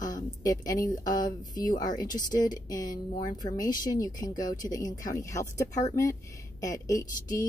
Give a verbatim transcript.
Um, if any of you are interested in more information, you can go to the Eaton County Health Department at H D